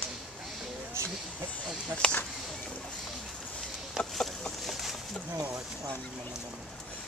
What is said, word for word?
Oh,